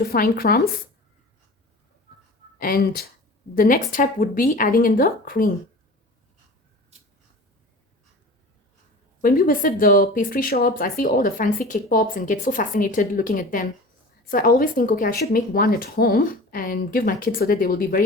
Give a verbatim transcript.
to find crumbs. And the next step would be adding in the cream. When we visit the pastry shops, I see all the fancy cake pops and get so fascinated looking at them. So I always think, okay, I should make one at home and give my kids so that they will be very